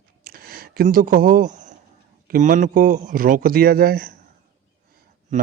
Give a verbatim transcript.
किंतु कहो कि मन को रोक दिया जाए,